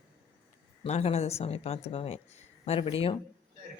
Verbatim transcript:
நாகநாத சுவாமி பார்த்துக்கோங்க. மறுபடியும்